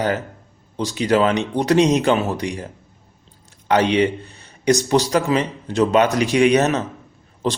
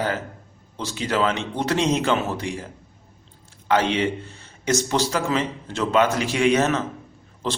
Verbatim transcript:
है उसकी जवानी उतनी ही कम होती है। आइए इस पुस्तक में जो बात लिखी गई है ना